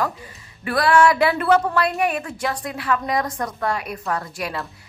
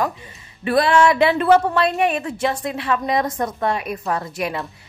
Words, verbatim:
Dua dan dua pemainnya yaitu Justin Hubner serta Ivar Jenner.